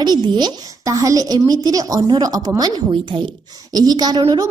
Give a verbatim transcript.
दिए ताहले एमितिरे अन्नर अपमान होई थाए। एही कारणरू